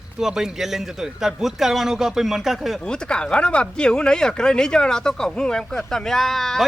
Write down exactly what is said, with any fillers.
તું આ ભાઈ ગેલેન જતો રે તાર ભૂત કાઢવાનો કે પછી મનકા ભૂત કાઢવાનો બાપજી એવું નહીં અકરાઈ નહીં જવાનું આ તો કહું એમ કે તમે આ